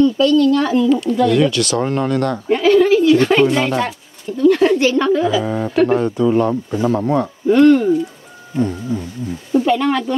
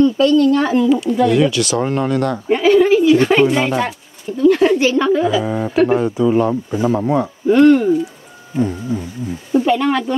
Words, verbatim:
Bây giờ nhá, rồi chỉ sáu nó lên ta, chỉ phơi nó ta, chỉ nó nữa. À, tôi nói tôi làm phải năm mắm à. Ừ. Ừ ừ ừ. Tôi phải năm mà tôi